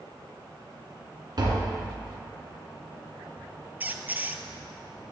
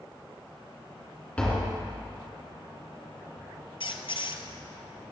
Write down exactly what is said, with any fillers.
(no speech)